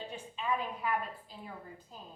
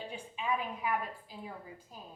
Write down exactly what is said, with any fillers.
Just adding habits in your routine.